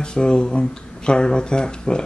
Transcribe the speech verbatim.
So I'm sorry about that, but